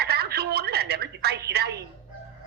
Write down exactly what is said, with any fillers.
สามศูนย์เนี่ยมันสิไปสิได้